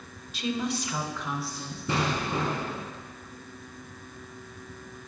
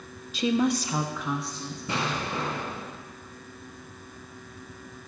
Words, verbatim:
She must help Constance.